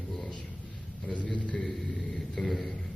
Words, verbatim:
Разведка и КВР.